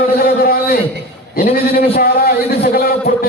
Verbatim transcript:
ఎనిమిది నిమిషాల ఐదు సెకండ్ల